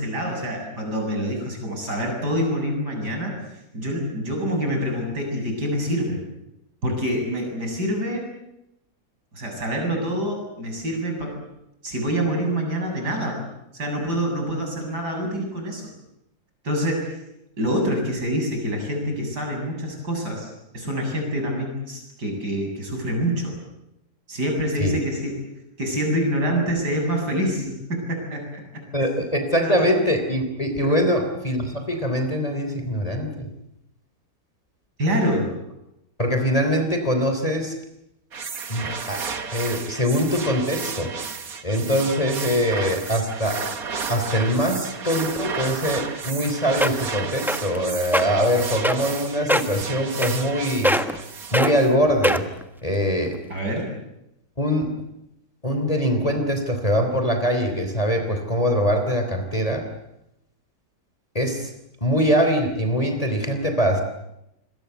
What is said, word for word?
lado, o sea, cuando me lo dijo así como saber todo y morir mañana, yo, yo como que me pregunté, ¿y de qué me sirve? Porque me, me sirve, o sea, saberlo todo me sirve pa, si voy a morir mañana de nada, o sea, no puedo, no puedo hacer nada útil con eso. Entonces, lo otro es que se dice que la gente que sabe muchas cosas es una gente también que, que, que sufre mucho. Siempre se dice que, si, que siendo ignorante se es más feliz. Exactamente, y, y, y bueno, filosóficamente nadie es ignorante. Claro. Porque finalmente conoces eh, según tu contexto. Entonces, eh, hasta, hasta el más tonto puede ser muy sabio en su contexto. Eh, a ver, pongamos una situación pues muy, muy al borde. Eh, a ver. Un, un delincuente, estos que van por la calle y que sabe pues cómo robarte la cartera, es muy hábil y muy inteligente para